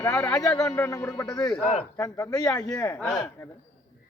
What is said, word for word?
அதாவது ராஜா கவுண்டர் கொடுக்கப்பட்டது தன் தந்தையாகிய